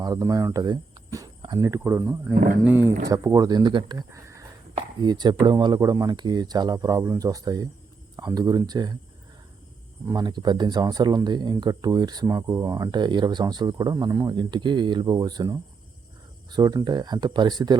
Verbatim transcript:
అర్థమై ఉంటుంది అన్నిటి కూడాను. నేను అన్నీ చెప్పకూడదు, ఎందుకంటే ఈ చెప్పడం వల్ల కూడా మనకి చాలా ప్రాబ్లమ్స్ వస్తాయి. అందు గురించే మనకి పద్దెనిమిది సంవత్సరాలు ఉంది, ఇంకా టూ ఇయర్స్ మాకు అంటే ఇరవై సంవత్సరాలు కూడా మనము ఇంటికి వెళ్ళిపోవచ్చును. సో అంటే అంత పరిస్థితి